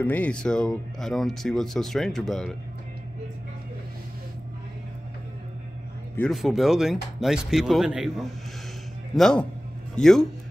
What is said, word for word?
to me, so I don't see what's so strange about it. Beautiful building, nice people. You live in Haverhill? No. You?